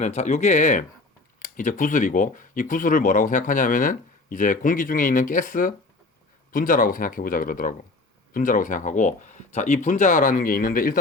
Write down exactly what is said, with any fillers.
자, 요게 이제 구슬이고, 이 구슬을 뭐라고 생각하냐면은 이제 공기 중에 있는 가스 분자라고 생각해보자 그러더라고. 분자라고 생각하고, 자, 이 분자라는 게 있는데 일단